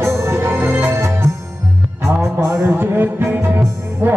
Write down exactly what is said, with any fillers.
আমার যেদিন